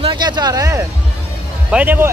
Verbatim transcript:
क्या चाह रहा है भाई? देखो